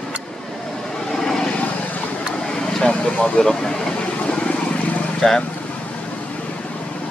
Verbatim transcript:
Champ de Maduro. Champ.